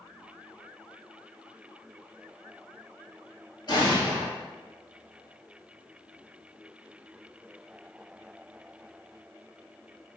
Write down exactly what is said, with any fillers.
(no speech)